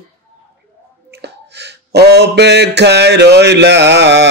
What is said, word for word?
অপেক্ষায় রইলাম।